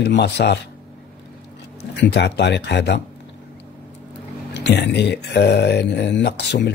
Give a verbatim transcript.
المسار نتاع الطريق هذا يعني آه نقصوا من